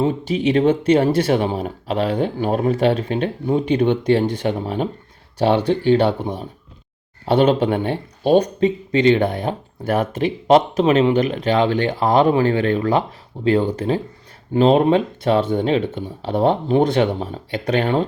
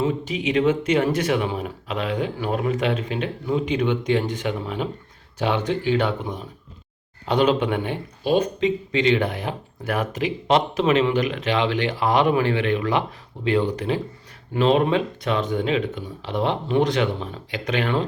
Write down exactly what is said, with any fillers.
നൂറ്റി ഇരുപത്തി അഞ്ച് ശതമാനം, അതായത് നോർമൽ താരിഫിൻ്റെ നൂറ്റി ഇരുപത്തി അഞ്ച് ശതമാനം ചാർജ് ഈടാക്കുന്നതാണ്. അതോടൊപ്പം തന്നെ ഓഫ് പീക്ക് പീരീഡായ രാത്രി പത്ത് മണി മുതൽ രാവിലെ ആറ് മണി വരെയുള്ള ഉപയോഗത്തിന് നോർമൽ ചാർജ് തന്നെ എടുക്കുന്നത്, അഥവാ നൂറ് ശതമാനം. എത്രയാണോ